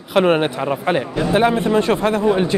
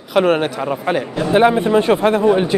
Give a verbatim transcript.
خلونا نتعرف عليه. الآن مثل ما نشوف هذا هو الجهاز